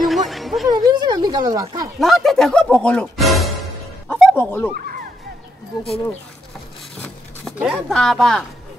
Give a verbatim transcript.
Nah, tete ko bokolo. Apa bokolo? Bokolo. Ya taba.